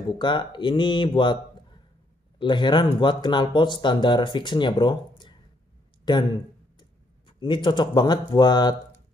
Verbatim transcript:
buka. Ini buat leheran buat knalpot standar fiction ya bro, dan ini cocok banget buat